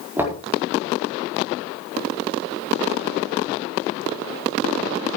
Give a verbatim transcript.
(no speech)